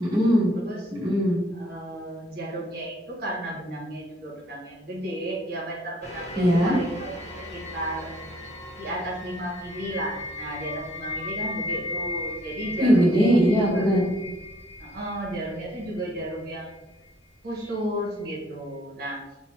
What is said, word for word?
Mhm Terus, mhm. eee, jarumnya itu karena benangnya juga benang yang gede, diameter benangnya tuh Iya. paling sekitar di atas lima mili lah. Nah, di atas lima mili kan gede tuh. Jadi Wih, gede, jarumnya itu iya juga bener. heeh, jarumnya itu juga jarum yang khusus gitu. Nah